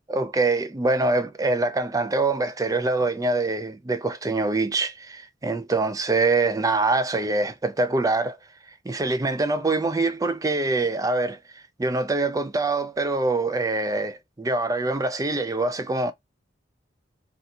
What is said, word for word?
Ok, bueno, eh, eh, la cantante Bomba Estéreo es la dueña de, de Costeño Beach. Entonces, nada, eso ya es espectacular. Infelizmente no pudimos ir porque, a ver, yo no te había contado, pero eh, yo ahora vivo en Brasil, ya llevo hace como